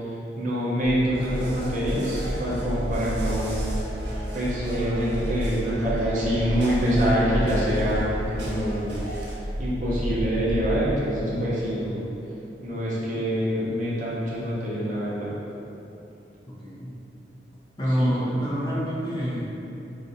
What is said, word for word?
no método feliz como para no, pues obviamente tener una carga así muy pesada que ya sea como imposible de llevar. Entonces pues sí, no, no es que meta muchas materias, la verdad. Ok. Pero, Sí. pero realmente